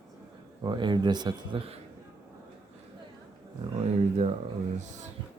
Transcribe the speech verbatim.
O evde satılık. O evi de alırız.